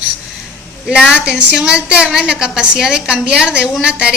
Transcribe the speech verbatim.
La atención alterna es la capacidad de cambiar de una tarea